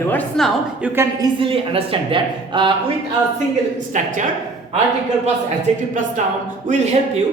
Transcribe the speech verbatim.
Words. Now you can easily understand that uh, with a single structure, article plus adjective plus noun will help you